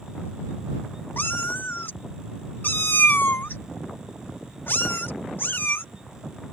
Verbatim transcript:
(no speech)